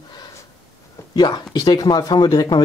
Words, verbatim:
Ja, ich denke mal, fangen wir direkt mal mit